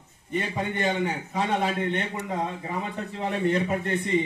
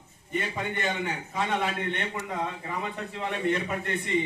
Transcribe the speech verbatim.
ఏ పని చేయాలనే. కానీ అలాంటిది లేకుండా గ్రామ సచివాలయం ఏర్పాటు చేసి